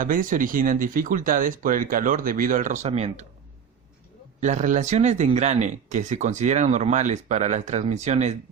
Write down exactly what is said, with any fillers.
A veces se originan dificultades por el calor debido al rozamiento. Las relaciones de engrane, que se consideran normales para las transmisiones